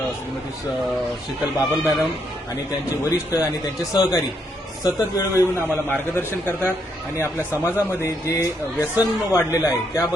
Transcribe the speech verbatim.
श्रीमती शीतल बाबल madam आणि त्यांचे वरिष्ठ आणि त्यांचे सहकारी सतत वेळोवेळी आम्हाला मार्गदर्शन करतात आणि आपल्या समाजामध्ये जे व्यसन वाढलेलं आहे त्या